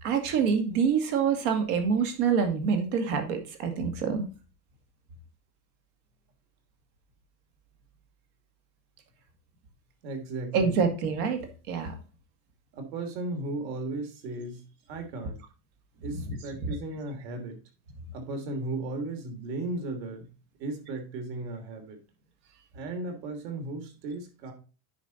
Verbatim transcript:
Actually, these are some emotional and mental habits, I think so. Exactly. Exactly, right? Yeah. A person who always says, I can't, is practicing a habit. A person who always blames other is practicing a habit. And a person who stays calm